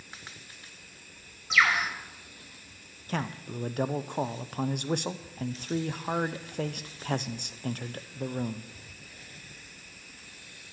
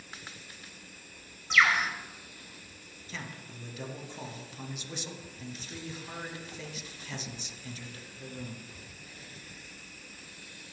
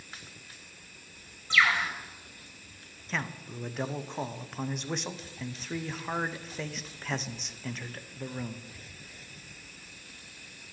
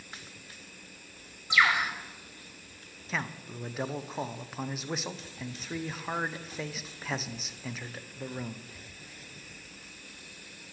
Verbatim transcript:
Count blew a double call upon his whistle, and three hard-faced peasants entered the room.